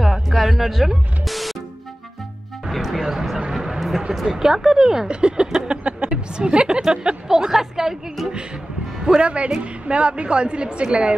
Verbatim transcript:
करण अर्जुन क्या कर रही है? फोकस करके पूरा वेडिंग। मैम आपने कौन सी लिपस्टिक लगाई?